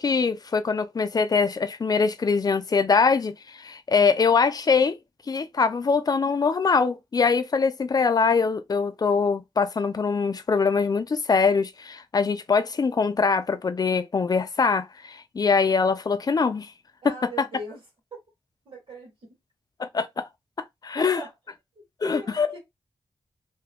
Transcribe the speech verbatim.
que foi quando eu comecei a ter as, as primeiras crises de ansiedade, é, eu achei que estava voltando ao normal. E aí falei assim pra ela, ah, eu, eu tô passando por uns problemas muito sérios, a gente pode se encontrar para poder conversar? E aí ela falou que não. Ah, meu Deus. Não acredito.